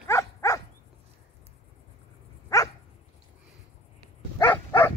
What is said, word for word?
(no speech)